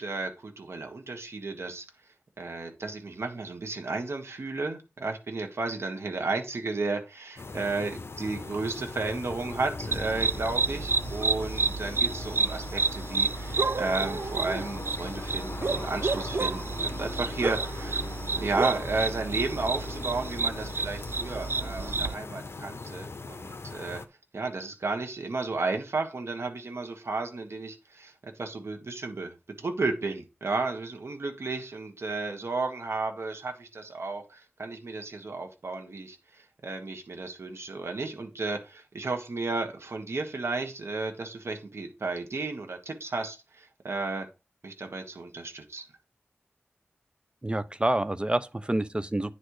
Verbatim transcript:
der kultureller Unterschiede, dass äh, dass ich mich manchmal so 'n bisschen einsam fühle. Ja, ich bin ja quasi dann hier der Einzige, der, äh, die größte Veränderung hat, äh, glaube ich. Und dann geht's so um Aspekte wie, ähm, vor allem Freunde finden, Anschluss finden und einfach hier, ja, äh, sein Leben aufzubauen, wie man das vielleicht früher, äh, aus der Heimat kannte. Und, äh, ja, das ist gar nicht immer so einfach und dann habe ich immer so Phasen, in denen ich etwas so be bisschen be bedrüppelt bin, ja, also 'n bisschen unglücklich und, äh, Sorgen habe. Schaffe ich das auch? Kann ich mir das hier so aufbauen, wie ich, äh, wie ich mir das wünsche oder nicht? Und, äh, ich hoffe mir von dir vielleicht, äh, dass du vielleicht 'n pi paar Ideen oder Tipps hast, äh, mich dabei zu unterstützen. Ja klar, also erst mal finde ich das 'n sup